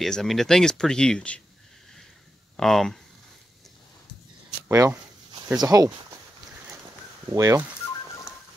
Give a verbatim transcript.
is. I mean, the thing is pretty huge. Um, well, there's a hole. Well,